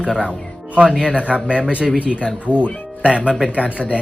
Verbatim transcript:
กับเราข้อนี้นะครับแม้ไม่ใช่วิธีการพูดแต่มันเป็นการแสดง